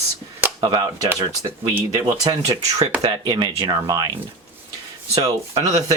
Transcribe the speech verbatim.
about deserts that we that will tend to trip that image in our mind. So another thing